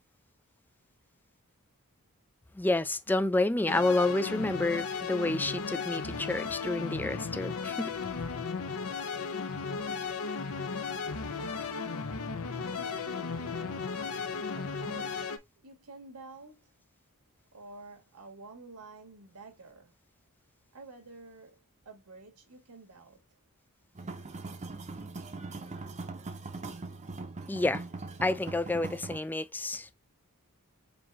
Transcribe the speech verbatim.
Yes, don't blame me. I will always remember the way she took me to church during the Eras tour. You can belt or a one-line dagger. I rather a bridge you can belt. Yeah, I think I'll go with the same. It's